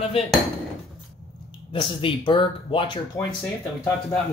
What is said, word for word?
of it. This is the Berg Watcher point safe that we talked about in